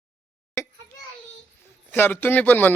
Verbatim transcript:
तर तुम्ही पण म्हणा.